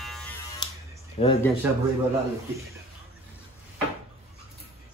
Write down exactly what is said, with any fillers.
Evet gençler, burayı böyle hallettik.